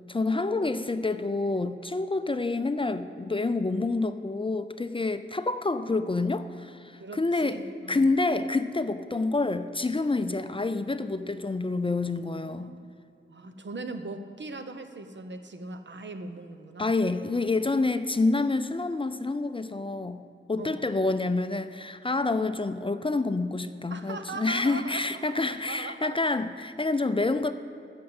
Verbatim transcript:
저는 한국에 있을 때도 친구들이 맨날 매운 거 못 먹는다고 되게 타박하고 그랬거든요. 근데 그렇지. 근데 그때 먹던 걸 지금은 이제 아예 입에도 못 댈 정도로 매워진 거예요. 아, 전에는 먹기라도 할 수 있었는데 지금은 아예 못 먹는구나. 아예 그 예전에 진라면 순한 맛을 한국에서 어떨 때 어. 먹었냐면은 아 나 오늘 좀 얼큰한 거 먹고 싶다. 나 좀- 약간 약간 약간 좀 매운 것